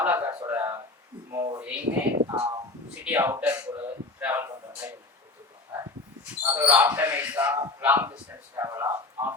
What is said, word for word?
கார்ஸோட ஒரு எய்மே city outer கூட travel பண்ணுற மாதிரி கொடுத்துருக்காங்க. அது ஒரு ஆப்டமைஸாக லாங் டிஸ்டன்ஸ் ட்ராவலாக